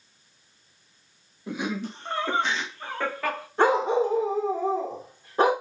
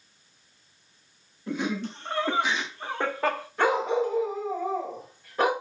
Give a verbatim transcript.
(no speech)